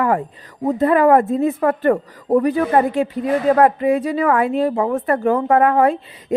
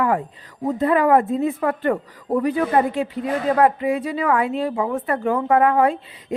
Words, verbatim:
হয়। উদ্ধার হওয়া জিনিসপত্র অভিযোগকারীকে ফিরিয়ে দেওয়ার প্রয়োজনীয় আইনি ব্যবস্থা গ্রহণ করা হয়।